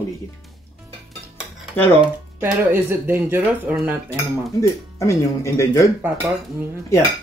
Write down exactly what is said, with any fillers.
Pero, pero is it dangerous or not, animal? Hindi. I mean, yung endangered? Papa? Mm-hmm. Yeah.